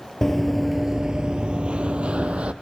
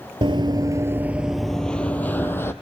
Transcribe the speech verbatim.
(no speech)